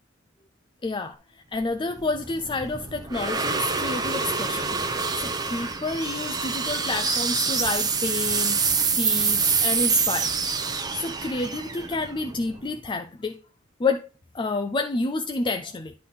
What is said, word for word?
Yeah, another positive side of technology is creative expression. So people use digital platforms to write, paint, speak, and inspire. So creativity can be deeply therapeutic when uh, when used intentionally.